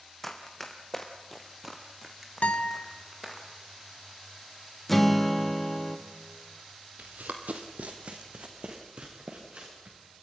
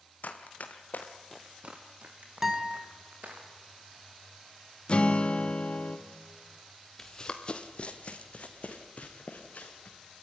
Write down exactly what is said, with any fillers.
(no speech)